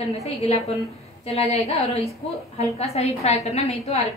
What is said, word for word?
करने से ये गीलापन चला जाएगा और इसको हल्का सा ही फ्राई करना, नहीं तो